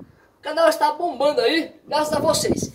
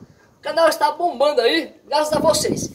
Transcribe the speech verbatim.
O canal está bombando aí, graças a vocês.